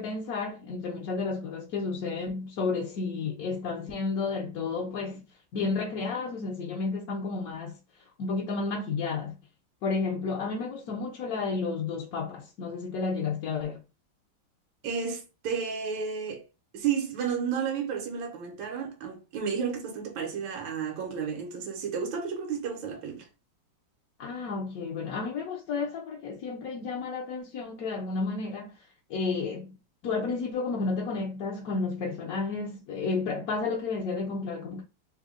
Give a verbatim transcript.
pensar, entre muchas de las cosas que suceden, sobre si están siendo del todo, pues, bien recreadas o sencillamente están como más, un poquito más maquilladas. Por ejemplo, a mí me gustó mucho la de los dos papas, no sé si te la llegaste a ver. Este, sí, bueno, no la vi, pero sí me la comentaron am- y me dijeron que es bastante parecida a Cónclave. Entonces, si te gusta, pues yo creo que sí te gusta la película. Ah, ok, bueno, a mí me gustó esa porque siempre llama la atención que de alguna manera eh, tú al principio como que no te conectas con los personajes, eh, pasa lo que decías de Conclave, como